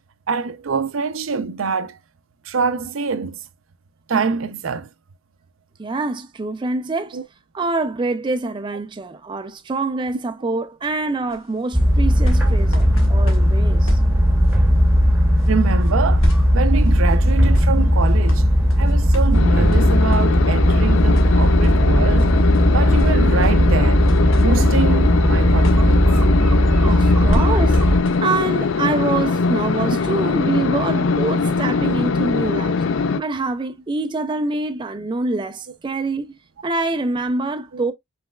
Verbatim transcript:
and to a friendship that transcends time itself. Yes, true friendships are greatest adventure, our strongest support, and our most precious treasure, always. Remember when we graduated from college? I was so nervous about entering the corporate world, but you were right there, boosting my confidence. Of course, and I was nervous too. We were both stepping into new lives, but having each other made the unknown less scary. And I remember those